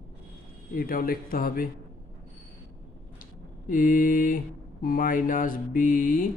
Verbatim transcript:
এটাও লিখতে হবে এ মাইনাস বি